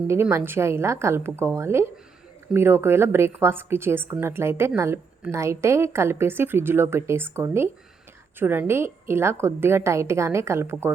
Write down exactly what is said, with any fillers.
పిండిని మంచిగా ఇలా కలుపుకోవాలి. మీరు ఒకవేళ బ్రేక్ఫాస్ట్కి చేసుకున్నట్లయితే నల్ నైటే కలిపేసి ఫ్రిడ్జ్లో పెట్టేసుకోండి. చూడండి ఇలా కొద్దిగా టైట్గానే కలుపుకోండి.